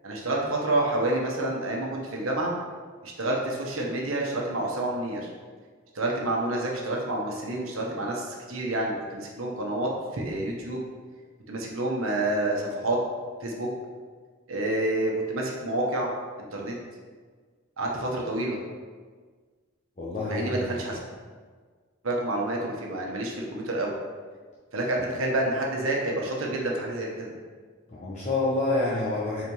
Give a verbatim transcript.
أنا اشتغلت فترة حوالي مثلًا أيام ما كنت في الجامعة، اشتغلت social media اشتغلت مع أسامة منير، اشتغلت مع منى زكي، اشتغلت مع ممثلين، اشتغلت مع ناس كتير يعني، كنت ماسك لهم قنوات في يوتيوب، كنت ماسك لهم آآ صفحات فيسبوك، آآ كنت ماسك مواقع إنترنت، قعدت فترة طويلة، مع إني ما والله دخليش حاسبات ومعلومات وما في يعني ما ليش في الكمبيوتر أوي، فلك أن تتخيل بقى إن حد زيك هيبقى شاطر جدًا في حاجة زي كده. ما شاء الله يعني هو الواحد